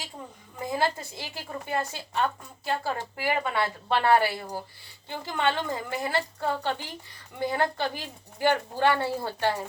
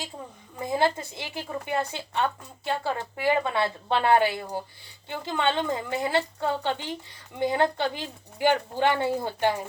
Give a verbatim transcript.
एक मेहनत एक एक रुपया से आप क्या कर रहे पेड़ बना बना रहे हो, क्योंकि मालूम है मेहनत का कभी मेहनत कभी बुरा नहीं होता है।